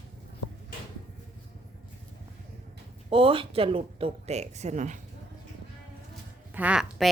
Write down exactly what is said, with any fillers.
โอ้จะหลุดตกแตกซะหน่อยพระแป